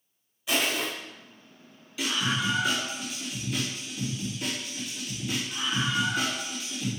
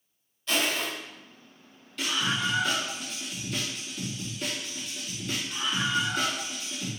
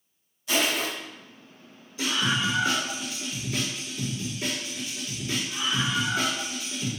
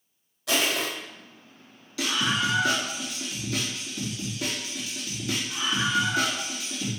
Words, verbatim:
(no speech)